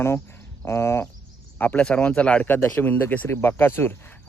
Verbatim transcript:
आपल्या सर्वांचा लाडका दशमिंद केसरी बकासूर